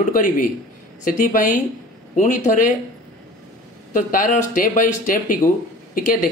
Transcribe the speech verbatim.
करी से पुणी थे तो तार स्टेप बाय स्टेप टी टिके